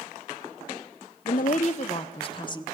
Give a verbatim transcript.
When the Lady of the Rock was passing